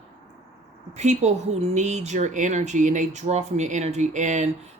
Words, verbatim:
people who need your energy and they draw from your energy. And